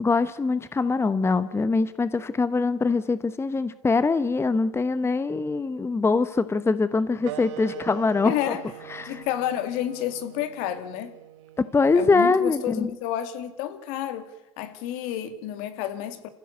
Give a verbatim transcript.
Gosto muito de camarão, né? Obviamente, mas eu ficava olhando pra receita assim, gente, pera aí, eu não tenho nem bolso pra fazer tanta receita de camarão. De camarão. Gente, é super caro, né? É Pois é, muito gostoso, menino. mas eu acho ele tão caro aqui no mercado mais próximo.